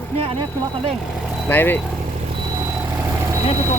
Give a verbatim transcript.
เนี่ยอันนี้คือล้อคันเร่งไหนพี่นี่คือตัว